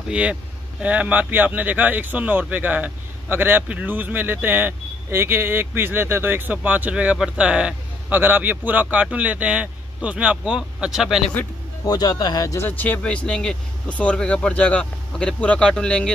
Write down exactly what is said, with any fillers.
ये M R P आपने देखा एक सौ नौ रुपये का है। अगर आप लूज में लेते हैं एक एक पीस लेते हैं तो एक सौ पाँच रुपये का पड़ता है। अगर आप ये पूरा कार्टून लेते हैं तो उसमें आपको अच्छा बेनिफिट हो जाता है। जैसे छः पीस लेंगे तो सौ रुपये का पड़ जाएगा, अगर पूरा कार्टून लेंगे